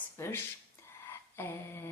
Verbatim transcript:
fish. Uh,